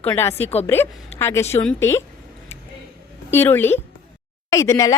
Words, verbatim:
ಕೊಂಡ ಹಸಿ ಕೊಬ್ಬರಿ ಹಾಗೆ ಶುಂಠಿ ಈರುಳ್ಳಿ ಇದನ್ನೆಲ್ಲ